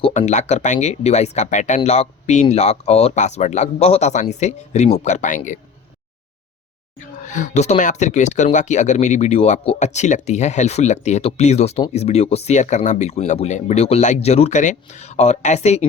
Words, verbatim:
को अनलॉक कर पाएंगे, डिवाइस का पैटर्न लॉक, पिन लॉक और पासवर्ड लॉक बहुत आसानी से रिमूव कर पाएंगे। दोस्तों मैं आपसे रिक्वेस्ट करूंगा कि अगर मेरी वीडियो आपको अच्छी लगती है, हेल्पफुल लगती है, तो प्लीज़ दोस्तों इस वीडियो को शेयर करना बिल्कुल ना भूलें। वीडियो को लाइक ज़रूर करें और ऐसे